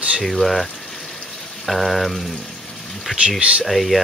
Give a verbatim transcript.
to uh, um, produce a